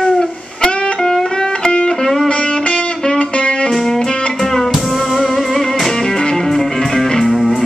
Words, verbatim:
(no speech)